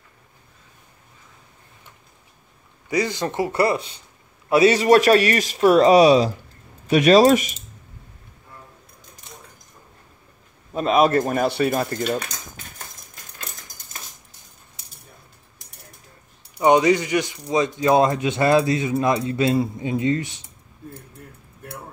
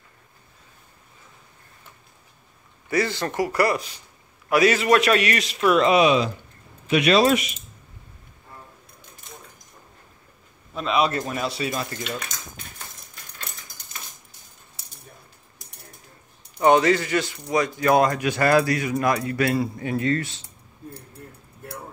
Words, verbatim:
These are some cool cuffs. Are these what y'all use for uh, the jailers? Let me, I'll get one out so you don't have to get up. Oh, these are just what y'all just had. These are not you've been in use. Yeah, yeah, they are.